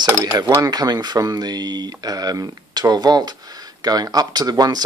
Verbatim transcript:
So we have one coming from the um, twelve volt going up to the one